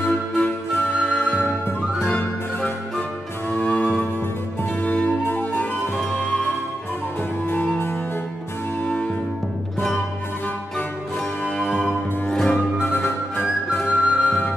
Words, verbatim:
(no speech)